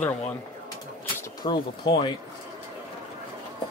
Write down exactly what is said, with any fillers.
Another one, just to prove a point.